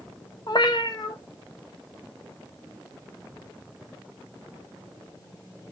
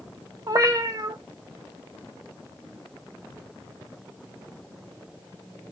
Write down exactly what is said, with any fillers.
Meow.